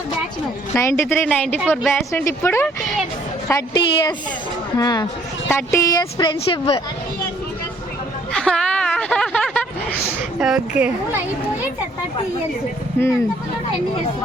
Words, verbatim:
Ninety three ninety four batch నుండి ఇప్పుడు thirty years thirty years friendship. Okay